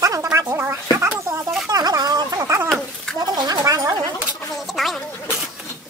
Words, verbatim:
Cảm ơn cho ba triệu rồi. Áo tết nó chưa chưa có mấy đời không được Tết luôn. Vô tính tiền tháng mười ba nữa nữa. Chích nổi.